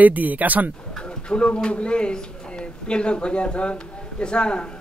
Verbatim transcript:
दिएका छन्। ठुलो मुलुकले पेल्न खोजेका छ, यसमा